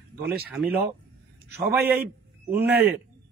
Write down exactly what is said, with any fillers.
দলে সামিল হও, সবাই এই উন্নয়নের